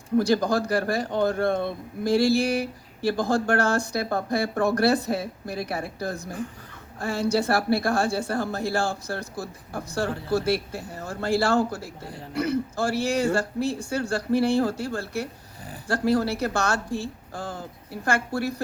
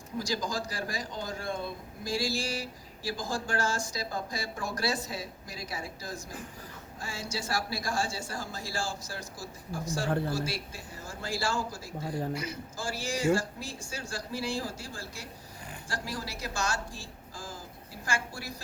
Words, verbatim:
मुझे बहुत गर्व है और मेरे लिए ये बहुत बड़ा स्टेप अप है, प्रोग्रेस है मेरे कैरेक्टर्स में। एंड जैसा आपने कहा, जैसा हम महिला अफसर्स को अफसर को देखते हैं और महिलाओं को देखते हैं, और ये ज़ख्मी सिर्फ ज़ख्मी नहीं होती बल्कि ज़ख्मी होने के बाद भी इनफैक्ट पूरी